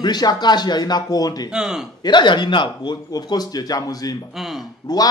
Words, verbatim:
Brisha Kashi yalina konte. Era yalina of course kye kya muzimba.